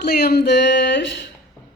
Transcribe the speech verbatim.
tatlıyımdır.